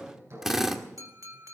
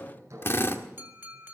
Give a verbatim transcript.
(no speech)